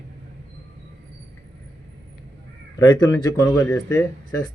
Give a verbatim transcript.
రైతుల నుంచి కొనుగోలు చేస్తే